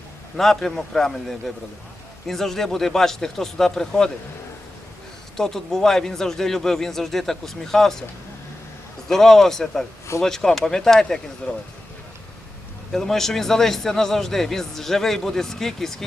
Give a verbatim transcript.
Напрямок правильний вибрали. Він завжди буде бачити, хто сюди приходить, хто тут буває, він завжди любив, він завжди так усміхався, здоровався так, кулачком. Пам'ятаєте, як він здоровався? Я думаю, що він залишиться назавжди. Він живий буде скільки, скільки.